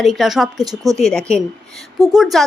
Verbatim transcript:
আধিকারিকরা সবকিছু খতিয়ে দেখেন। পুকুর